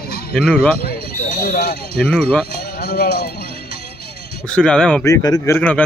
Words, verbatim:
எண்ணூறு ரூபா எண்ணூறு ரூபா உசுறு. அதான் அப்படியே கருக்கு கருக்குன்னு